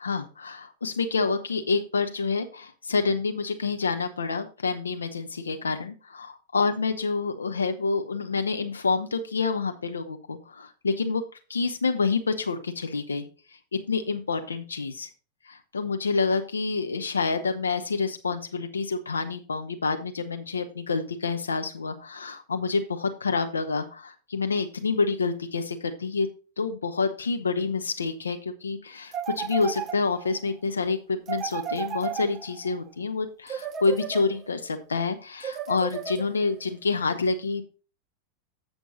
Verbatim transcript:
हाँ, उसमें क्या हुआ कि एक बार जो है सडनली मुझे कहीं जाना पड़ा फैमिली इमरजेंसी के कारण। और मैं जो है वो उन मैंने इन्फॉर्म तो किया वहाँ पे लोगों को, लेकिन वो कीज़ मैं वहीं पर छोड़ के चली गई, इतनी इम्पोर्टेंट चीज़। तो मुझे लगा कि शायद अब मैं ऐसी रिस्पॉन्सिबिलिटीज़ उठा नहीं पाऊँगी। बाद में जब मुझे अपनी गलती का एहसास हुआ और मुझे बहुत ख़राब लगा कि मैंने इतनी बड़ी गलती कैसे कर दी। ये तो बहुत ही बड़ी मिस्टेक है, क्योंकि कुछ भी हो सकता है। ऑफ़िस में इतने सारे इक्विपमेंट्स होते हैं, बहुत सारी चीज़ें होती हैं, वो कोई भी चोरी कर सकता है। और जिन्होंने जिनके हाथ लगी